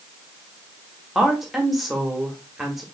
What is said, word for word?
Art and Soul and